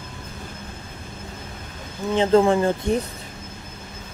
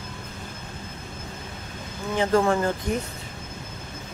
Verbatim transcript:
У меня дома мед есть.